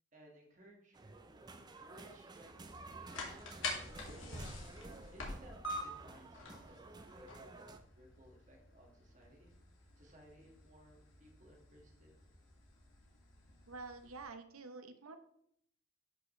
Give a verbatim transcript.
and encouragement and friendship. It's the ripple effect on society. Society if more people embraced it. Well, yeah, I do. If more